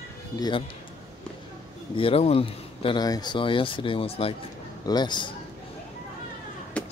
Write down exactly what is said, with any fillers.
The, the other one that I saw yesterday was like less.